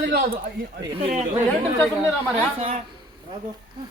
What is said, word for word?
ಎರಡು ನಿಮಿಷ ಸುಮ್ಮನೆ